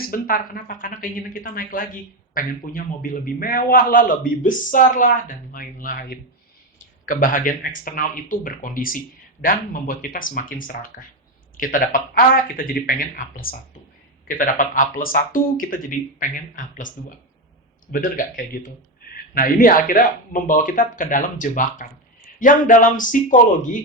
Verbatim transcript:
sebentar. Kenapa? Karena keinginan kita naik lagi. Pengen punya mobil lebih mewah lah, lebih besar lah, dan lain-lain. Kebahagiaan eksternal itu berkondisi dan membuat kita semakin serakah. Kita dapat A, kita jadi pengen A plus satu. Kita dapat A plus satu, kita jadi pengen A plus dua. Bener nggak kayak gitu? Nah, ini akhirnya membawa kita ke dalam jebakan. Yang dalam psikologi,